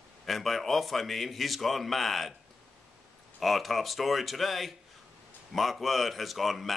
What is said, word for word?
And by off, I mean he's gone mad. Our top story today, Mark Wood has gone mad.